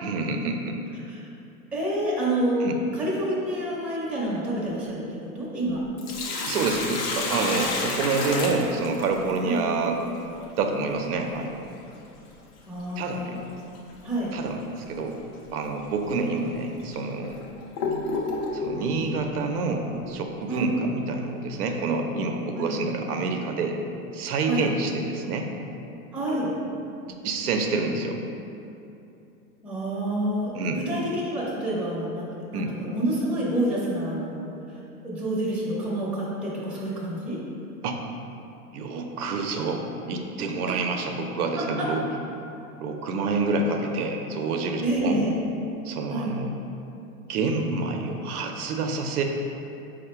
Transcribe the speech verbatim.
ええ、あの、うん。カリフォルニア米みたいなのも食べてらっしゃるっていうこと？今。そうです。かあの、お米でも、その、カリフォルニアだと思いますね、はい。ただね、ああ、はい。ただなんですけど、あの、僕ね、今ね、そのその、新潟の食文化みたいなのですね、この、今僕が住んでるアメリカで再はい。現してですねはい。実践してるんですよ。ああ、うん。具体的には例えば、あの、なんてなんていうか、うん。ものすごいゴージャスな、あの、象印の窯を買ってとかそういう感じ？あ、よくぞ言ってもらいました。僕がですね、ろろくまんえんぐらいかけて、象印の、ええええ。その、あはい。の、玄米を発芽させ